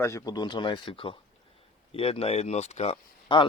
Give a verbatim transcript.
Na razie podłączona jest tylko jedna jednostka, ale